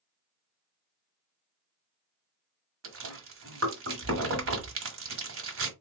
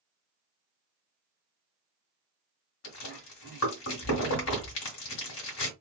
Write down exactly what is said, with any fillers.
(no speech)